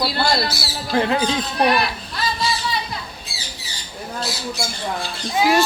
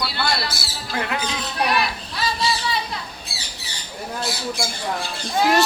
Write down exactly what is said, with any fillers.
Mahal. Pero ipo. Ay, naiputan pa.